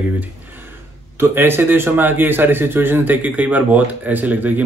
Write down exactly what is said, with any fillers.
हुई थी। तो ऐसे देशों में आके ये सारी सिचुएशन देख के कई बार बहुत ऐसे लगता है कि